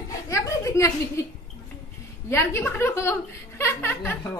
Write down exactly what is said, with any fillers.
Ya pergi nggak nih? Biar gimana?